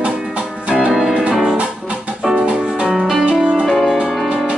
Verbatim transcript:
(no speech)